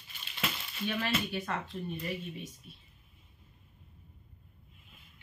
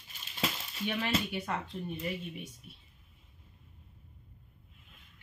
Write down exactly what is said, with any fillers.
या मेहंदी के साथ चुन्नी रहेगी बेस की।